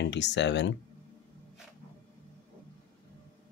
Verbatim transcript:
ninety-seven